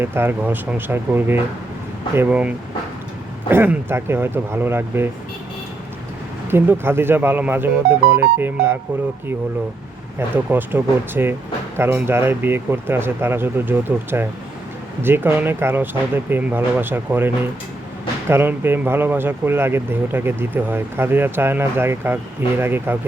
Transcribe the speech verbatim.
তার ঘর সংসার করবে এবং তাকে হয়তো ভালো রাখবে। কিন্তু খাদিজা ভালো মাঝে মধ্যে বলে, প্রেম না করেও কি হলো, এত কষ্ট করছে, কারণ যারাই বিয়ে করতে আসে তারা শুধু যৌতুক চায়। যে কারণে কারোর সাথে প্রেম ভালোবাসা করেনি, কারণ প্রেম ভালোবাসা করলে আগে দেহটাকে দিতে হয়। খাদিজা চায় না যে আগে বিয়ের আগে কাউকে